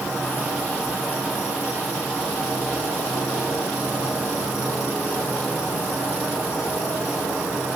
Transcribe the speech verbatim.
(no speech)